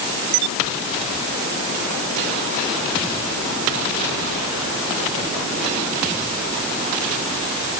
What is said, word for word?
(no speech)